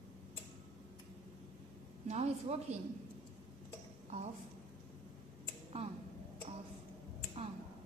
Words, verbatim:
Now it's working. Off, on, off, on.